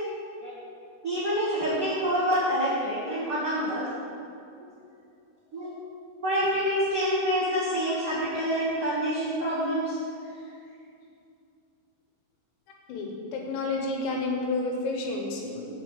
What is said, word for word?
Even if every call was electric like autonomous, productivity still face the same sabotaging condition problems. Technology can improve efficiency,